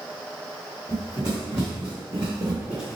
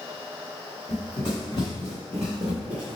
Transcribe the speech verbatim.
(no speech)